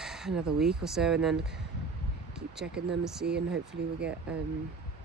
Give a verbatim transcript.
another week or so, and then keep checking them and see, and hopefully we'll get um